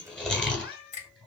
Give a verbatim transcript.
(no speech)